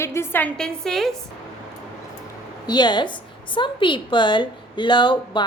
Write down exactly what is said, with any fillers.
These sentences. Yes, some people love